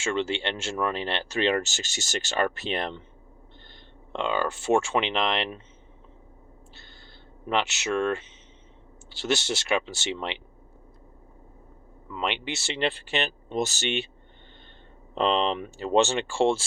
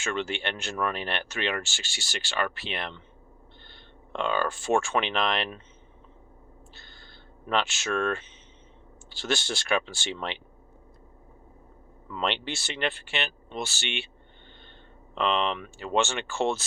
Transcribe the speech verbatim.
with the engine running at three hundred sixty-six R P M or four twenty-nine. Not sure. So this discrepancy might might be significant. We'll see. Um, it wasn't a cold